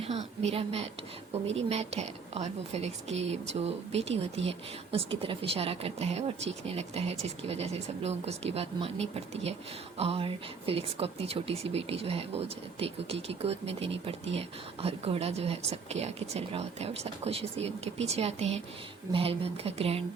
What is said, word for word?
हाँ, मेरा मैट, वो मेरी मैट है। और वो फेलिक्स की जो बेटी होती है उसकी तरफ इशारा करता है और चीखने लगता है, जिसकी वजह से सब लोगों को उसकी बात माननी पड़ती है और फेलिक्स को अपनी छोटी सी बेटी जो है वो तेकुकी की गोद में देनी पड़ती है। और घोड़ा जो है सबके आगे चल रहा होता है और सब खुशी से उनके पीछे आते हैं। महल में उनका ग्रैंड